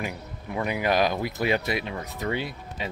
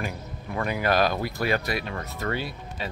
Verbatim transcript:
Morning, morning uh, weekly update number three, and